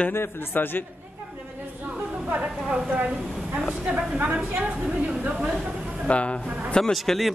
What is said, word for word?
هنا في الاستعجال اه ثم اشكاليه